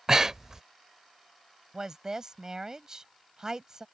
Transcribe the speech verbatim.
Was this marriage? Heights